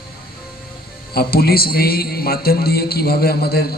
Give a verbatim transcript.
police এই মাধ্যম দিয়ে কিভাবে আমাদের